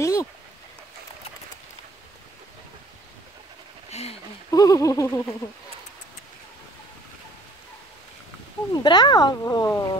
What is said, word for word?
Ali. Bravo!